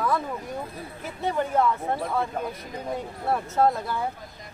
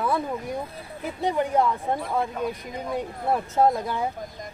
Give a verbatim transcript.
हो गई हूँ। कितने बढ़िया आसन और ये शिविर में इतना अच्छा लगा है।